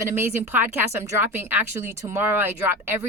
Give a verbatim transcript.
an amazing podcast I'm dropping actually tomorrow. I drop every